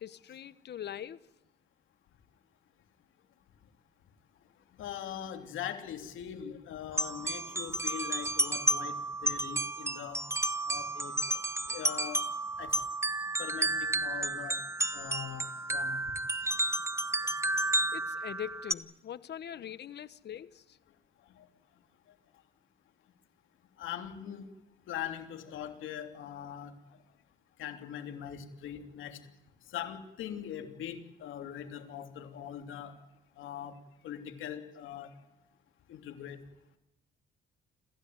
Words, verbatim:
History to life. Uh, exactly. Seem uh, make you feel like you are right there in in the uh, coach, uh, experimenting all the uh, drama. It's addictive. What's on your reading list next? I'm planning to start a uh, Canterbury Mystery next. Something a bit uh, later after all the uh, political uh, intrigue.